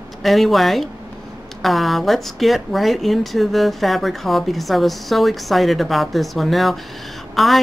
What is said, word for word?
anyway, uh, let's get right into the fabric haul because I was so excited about this one. Now, I